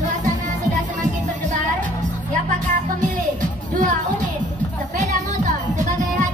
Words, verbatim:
Suasana sudah semakin berdebar. Siapakah pemilik dua unit sepeda motor sebagai